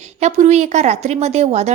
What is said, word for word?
यापूर्वी एका रात्रीमध्ये वादळ